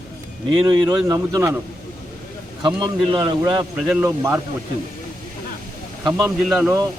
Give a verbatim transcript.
నేను ఈరోజు నమ్ముతున్నాను ఖమ్మం జిల్లాలో కూడా ప్రజల్లో మార్పు వచ్చింది. ఖమ్మం జిల్లాలో